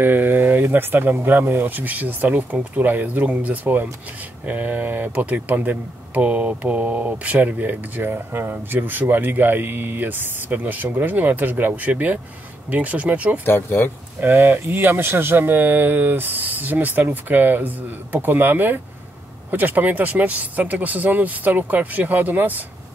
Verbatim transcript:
Jednak stawiam, gramy oczywiście ze Stalówką, która jest drugim zespołem po tej pandemii, po, po przerwie, gdzie, gdzie ruszyła liga i jest z pewnością groźnym, ale też gra u siebie większość meczów. Tak, tak. I ja myślę, że my, że my Stalówkę pokonamy. Chociaż pamiętasz mecz z tamtego sezonu, Stalówka jak przyjechała do nas?